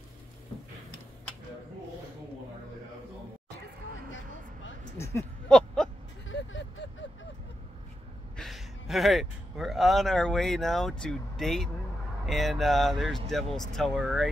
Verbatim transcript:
All right, we're on our way now to Dayton, and uh, there's Devil's Tower right